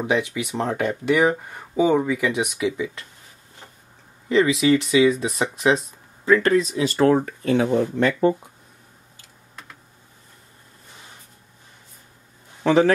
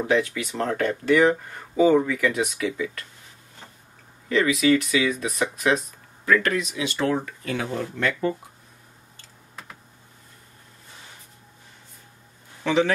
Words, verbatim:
the H P Smart app there, or we can just skip it. Here we see it says the success printer is installed in our MacBook. On the next